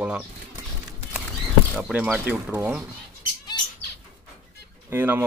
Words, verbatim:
போலாம் அப்படியே மாட்டி விட்டுருவோம் இது நம்ம